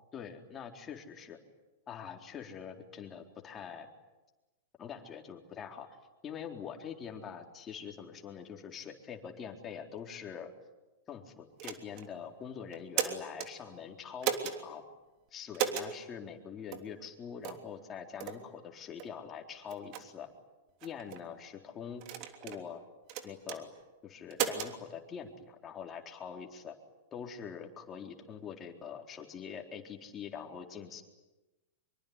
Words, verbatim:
对，那确实是啊，确实真的不太，总感觉就是不太好。因为我这边吧，其实怎么说呢，就是水费和电费啊，都是政府这边的工作人员来上门抄表。水呢是每个月月初，然后在家门口的水表来抄一次。电呢是通过那个就是家门口的电表，然后来抄一次。都是可以通过这个手机 A P P 然后进行。